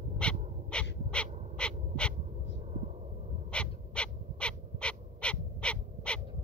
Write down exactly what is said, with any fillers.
(no speech)